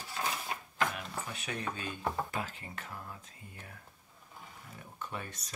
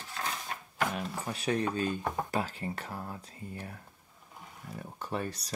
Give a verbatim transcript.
Um, if I show you the backing card here, a little closer.